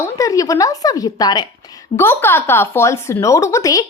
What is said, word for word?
ಸೌಂದರ್ಯವನ್ನ ಸವಿಯುತ್ತಾರೆ. ಗೋಕಾಕ ಫಾಲ್ಸ್ ನೋಡುವುದೇ